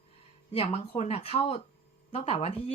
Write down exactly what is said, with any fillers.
อย่างบางคนน่ะเข้าตั้งแต่วันที่